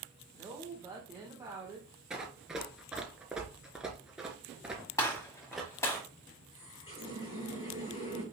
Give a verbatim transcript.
No, but then about it.